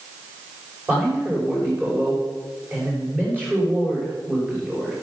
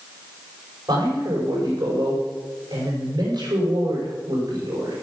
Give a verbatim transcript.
Find her worthy photo, and an immense reward will be yours.